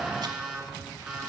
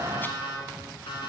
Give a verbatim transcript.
(no speech)